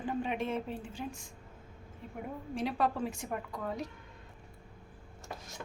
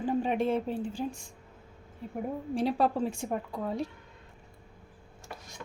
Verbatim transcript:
అన్నం రెడీ అయిపోయింది ఫ్రెండ్స్. ఇప్పుడు మినపప్పు మిక్సీ పట్టుకోవాలి.